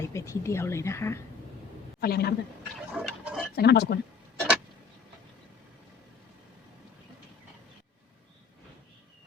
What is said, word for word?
ไปทีเดียวเลยนะคะไฟแรงไหมนะเพื่อนใส่น้ำมันพอสมควร